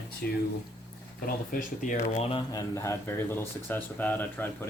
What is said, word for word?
to put all the fish with the arowana and had very little success with that. I tried putting